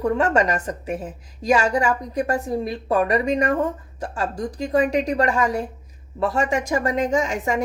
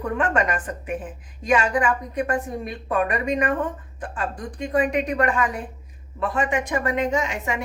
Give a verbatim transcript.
खुरमा बना सकते हैं। या अगर आपके पास मिल्क पाउडर भी ना हो तो आप दूध की क्वांटिटी बढ़ा लें, बहुत अच्छा बनेगा। ऐसा नहीं